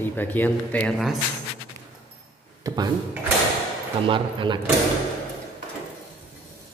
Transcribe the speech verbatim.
Di bagian teras depan kamar anak.